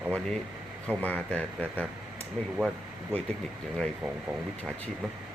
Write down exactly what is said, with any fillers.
วันนี้เข้ามาแต่แต่แต่ไม่รู้ว่าด้วยเทคนิคยังไงของของวิชาชีพเนาะ